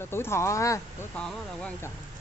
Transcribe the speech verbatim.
Tuổi thọ ha, tuổi thọ nó là quan trọng.